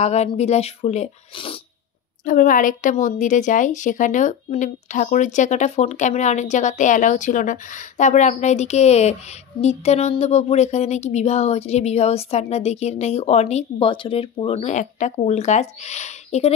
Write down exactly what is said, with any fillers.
বাগান বিলাস ফুলে। আবার আরেকটা মন্দিরে যাই, সেখানেও মানে ঠাকুরের জায়গাটা ফোন ক্যামেরা অনেক জায়গাতে অ্যালাউ ছিল না। তারপরে আমরা এদিকে নিত্যানন্দ প্রভুর এখানে নাকি বিবাহ হয়েছে, সেই বিবাহ স্থানটা দেখি। নাকি অনেক বছরের পুরনো একটা কুল গাছ। এখানে